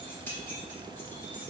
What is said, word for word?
(no speech)